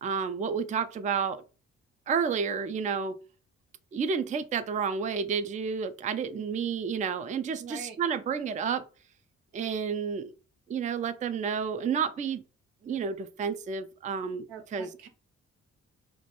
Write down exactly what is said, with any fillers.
um, what we talked about earlier, you know, you didn't take that the wrong way, did you? I didn't mean, you know, and just just Right. kind of bring it up and you know let them know and not be you know defensive um Or because ki